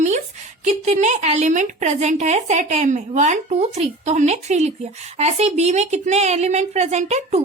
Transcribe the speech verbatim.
Means कितने element present है set ए में, वन टू थ्री, तो हमने थ्री लिख दिया। ऐसे ही बी में कितने एलिमेंट प्रेजेंट है, टू,